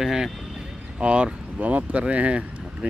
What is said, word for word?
हैं और warm up कर रहे हैं अपने